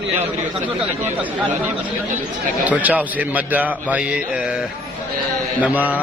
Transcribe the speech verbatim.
Tolcha Hussein Madda baay'ee nama